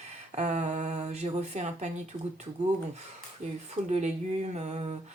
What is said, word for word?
Euh, j'ai refait un panier Too Good To Go. Bon, il y a eu full de légumes. Euh,